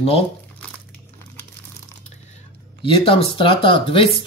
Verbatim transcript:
No, je tam strata dvesto